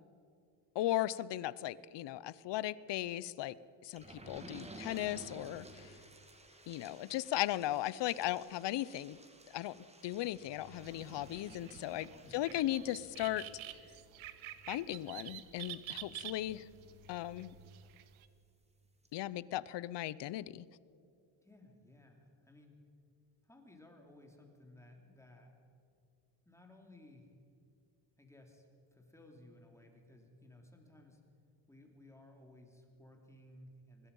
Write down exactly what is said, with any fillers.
or something that's like, you know, athletic based, like some people do tennis or, you know, it just, I don't know. I feel like I don't have anything. I don't do anything. I don't have any hobbies. And so I feel like I need to start finding one and hopefully, um, yeah, make that part of my identity. Yeah, yeah. I mean, hobbies are always something that that not only, I guess, fulfills you in a way because, you know, sometimes we we are always working and the